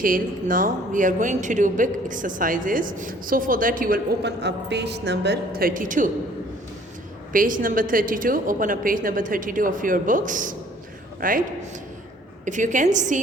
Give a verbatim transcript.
Now we are going to do big exercises. So for that you will open up page number thirty-two. Page number thirty-two, open up page number thirty-two of your books, right? If you can see